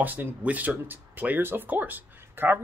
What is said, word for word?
Boston with certain players, of course. Kyrie